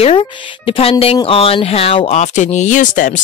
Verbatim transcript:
depending on how often you use them.